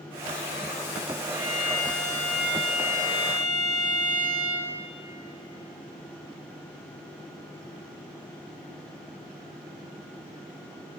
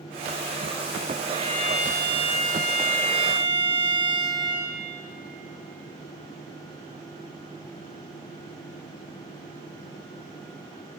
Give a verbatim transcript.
(no speech)